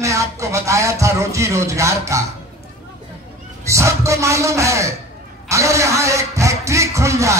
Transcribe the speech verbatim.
मैंने आपको बताया था रोजी रोजगार का, सबको मालूम है अगर यहाँ एक फैक्ट्री खुल जाए